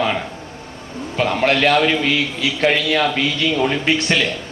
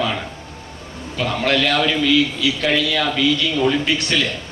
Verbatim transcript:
ആണ്. ഇപ്പൊ നമ്മളെല്ലാവരും ഈ ഇക്കഴിഞ്ഞ ബീജിംഗ് ഒളിമ്പിക്സിൽ